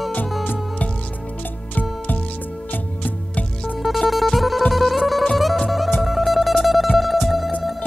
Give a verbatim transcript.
(no speech)